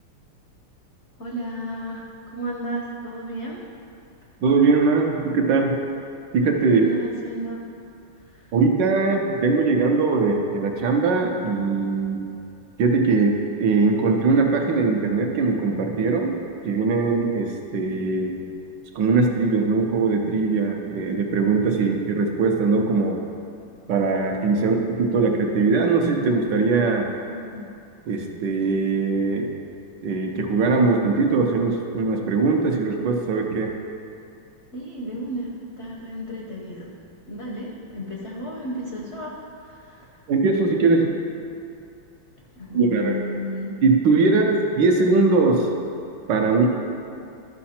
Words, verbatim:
Hola, ¿cómo andas? ¿Todo bien? Todo bien, Mar, ¿tú qué tal? ¿Qué estás Fíjate, haciendo? ahorita vengo llegando de, de la chamba y fíjate que eh, encontré una página de internet que me compartieron que vienen este, pues como unas trivias, ¿no? Un juego de trivia, de, de preguntas y, y respuestas, ¿no? Como para agilizar un poquito la creatividad. No sé si te gustaría este, eh, que jugáramos tantito, hacernos unas preguntas y respuestas, a ver qué. Sí, de una, está re entretenido. Dale, ¿empezás vos? ¿Empiezo yo? Empiezo si quieres. Mira, si tuvieras diez segundos para un,